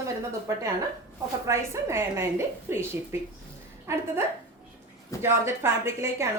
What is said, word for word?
വരുന്ന ദുപ്പട്ടയാണ്. Offer price nine ninety, free shipping. അടുത്തത് ജോർജറ്റ് ഫാബ്രിക്കിലേക്കാണ്